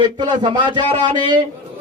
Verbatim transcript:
వ్యక్తుల సమాచారాన్ని